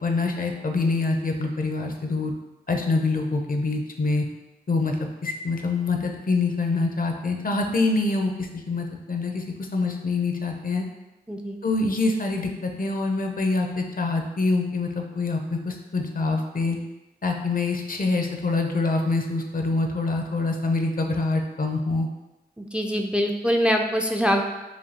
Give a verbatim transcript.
वरना शायद कभी नहीं आती अपने परिवार से दूर, अजनबी लोगों के बीच में, तो मतलब किसी मतलब मदद भी नहीं करना चाहते, चाहते ही नहीं है वो किसी की मदद करना, किसी को समझना ही नहीं चाहते हैं। जी। तो ये सारी दिक्कतें हैं और मैं वही आपसे चाहती हूँ कि मतलब कोई आप मेरे को सुझाव दें, ताकि मैं इस शहर से थोड़ा जुड़ाव महसूस करूँ और थोड़ा-थोड़ा सा मेरी घबराहट कम हो। जी, जी, बिल्कुल मैं आपको सुझाव